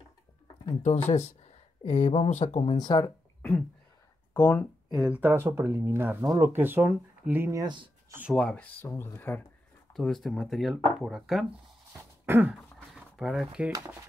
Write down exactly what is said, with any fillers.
Entonces eh, vamos a comenzar con el trazo preliminar, ¿no? Lo que son líneas suaves. Vamos a dejar todo este material por acá para que